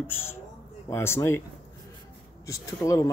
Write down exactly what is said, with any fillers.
last night. Just took a little